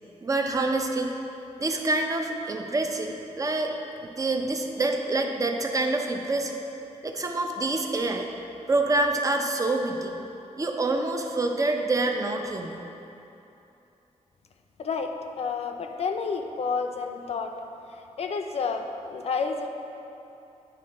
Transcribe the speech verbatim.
But honestly, this kind of impressive, like the, this that like that's a kind of impressive. Like some of these A I programs are so witty, you almost forget they are not human. Right, uh, but then I paused and thought, it is, uh, is